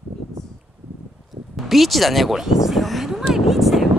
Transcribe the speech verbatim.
ビーチだねこれ。ビーチだよ、目の前ビーチだよ。